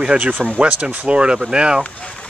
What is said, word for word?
We had you from Weston, Florida, but now